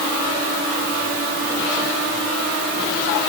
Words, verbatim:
(no speech)